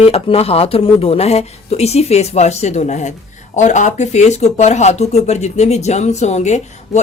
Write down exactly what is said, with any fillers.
अपना हाथ और मुंह धोना है तो इसी फेस वॉश से धोना है। और आपके फेस के ऊपर, हाथों के ऊपर जितने भी जर्म्स होंगे वो